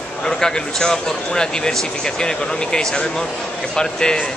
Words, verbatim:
Lorca, que luchaba por una diversificación económica, y sabemos que parte